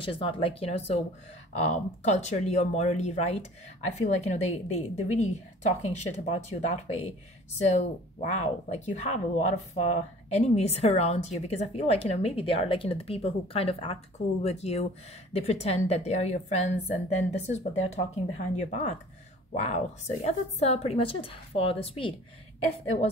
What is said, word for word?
is not like, you know, so um, culturally or morally right. I feel like, you know, they, they, they're really talking shit about you that way. So, wow, like you have a lot of uh, enemies around you, because I feel like, you know, maybe they are like, you know, the people who kind of act cool with you. They pretend that they are your friends, and then this is what they're talking behind your back. Wow. So yeah, that's uh, pretty much it for this read. If it was